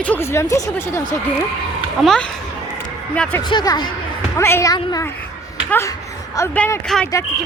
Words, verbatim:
Çok üzülüyorum. Keşke başa dönsek diyorum. Ama yapacak bir şey yok yani. Ama eğlendim yani. Ah, ben kaydaktaki